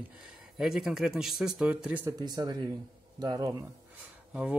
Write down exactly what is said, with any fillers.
Эти конкретные часы стоят триста пятьдесят гривен. Да, ровно. Вот.